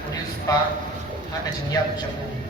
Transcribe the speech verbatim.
Police park, haka chini yako cha Mungu.